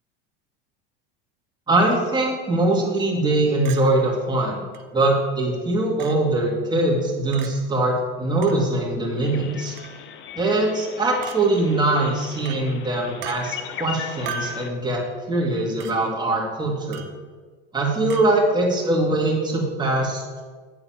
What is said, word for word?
I think mostly they enjoy the fun, but a few older kids do start noticing the mimics. It's actually nice seeing them ask questions and get curious about our culture. I feel like it's a way to pass